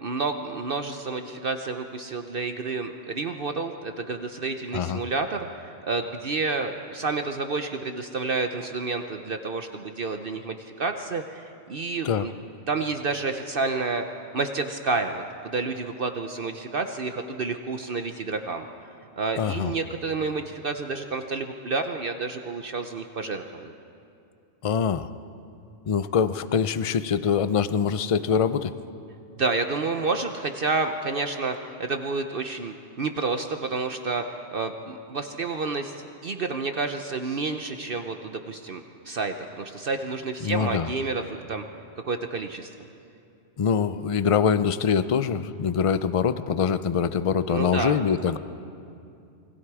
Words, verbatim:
Мног множество модификаций выпустил для игры RimWorld. Это градостроительный Ага. симулятор, э, где сами разработчики предоставляют инструменты для того, чтобы делать для них модификации. И, Так. м, там есть даже официальная мастерская, вот, куда люди выкладывают свои модификации, их оттуда легко установить игрокам. А, и Ага. некоторые мои модификации даже там стали популярны, я даже получал за них пожертвования. А, ну, в ко в конечном счете, это однажды может стать твоей работой? Да, я думаю, может, хотя, конечно, это будет очень непросто, потому что, э, м, востребованность игр, мне кажется, меньше, чем вот, ну, допустим, сайта. Потому что сайты нужны всем, Ну а да. геймеров их там какое-то количество. Ну, игровая индустрия тоже набирает обороты, продолжает набирать обороты. Ну Она уже да. имеет так